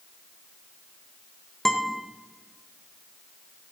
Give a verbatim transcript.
(no speech)